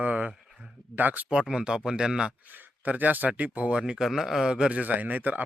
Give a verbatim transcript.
Dark spot म्हणतो आपण त्यांना, तर त्यासाठी फवारणी करणं गरजेचं आहे. नाहीतर